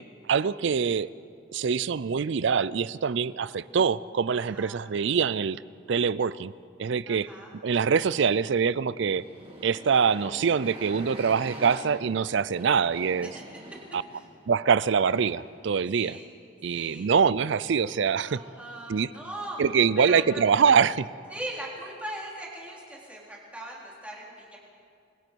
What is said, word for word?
Algo que se hizo muy viral, y esto también afectó cómo las empresas veían el teleworking, es de que Ajá. en las redes sociales se veía como que esta noción de que uno trabaja de casa y no se hace nada, y es rascarse la barriga todo el día. Y no, no es así, o sea, Ajá. sí, No, porque igual hay pero que la culpa trabajar. sí, la culpa es de aquellos que se jactaban de estar en pijama.